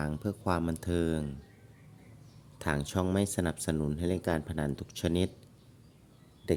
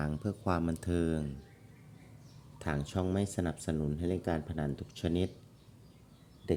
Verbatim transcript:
างเพื่อความบันเทิงทางช่องไม่สนับสนุนให้เล่นการพนันทุกชนิด